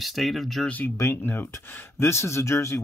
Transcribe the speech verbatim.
State of Jersey banknote. This is a Jersey